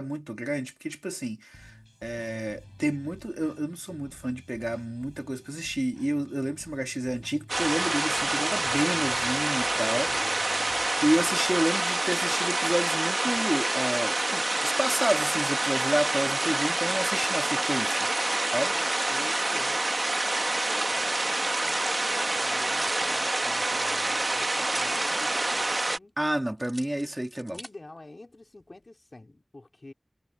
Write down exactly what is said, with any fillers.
muito grande, porque, tipo assim, é, tem muito... Eu, eu não sou muito fã de pegar muita coisa pra assistir. E eu, eu lembro que o Samurai X é antigo, porque eu lembro dele assim, que ele era bem novinho e tal. E eu assisti, eu lembro de ter assistido episódios muito é, espaçados, assim, os episódios aleatórios na T V, então eu não assisti na sequência, tá? Ah, não, pra mim é isso aí que é bom. O ideal é entre cinquenta e cem, porque